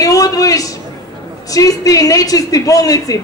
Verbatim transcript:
u ovoj čistoj i nečistoj bolnici